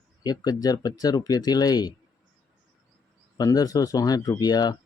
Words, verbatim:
એક હજાર પચાસ રૂપિયાથી લઈ પંદરસો ચોસઠ રૂપિયા